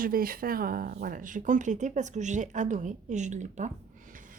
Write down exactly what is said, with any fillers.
je vais faire, euh, voilà, je vais compléter parce que j'ai adoré et je ne l'ai pas.